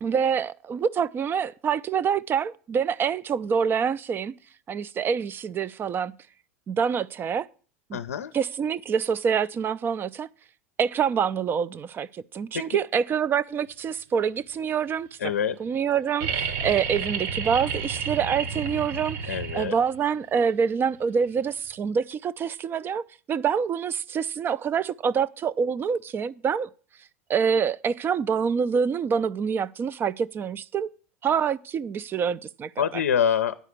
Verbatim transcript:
Ve bu takvimi takip ederken beni en çok zorlayan şeyin, hani, işte, ev işidir falandan öte, Hı hı. kesinlikle sosyal hayatımdan falan öte ekran bağımlılığı olduğunu fark ettim. Çünkü Peki ekrana bakmak için spora gitmiyorum, kitap Evet, okumuyorum, eee, evimdeki bazı işleri erteliyorum. Eee, evet. bazen, eee, verilen ödevleri son dakika teslim ediyorum ve ben bunun stresine o kadar çok adapte oldum ki ben, eee, ekran bağımlılığının bana bunu yaptığını fark etmemiştim ta ki bir süre öncesine Hadi kadar. ya.